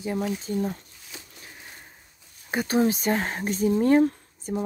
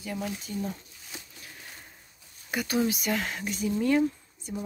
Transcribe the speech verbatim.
Диамантино. Готовимся к зиме. Зимовать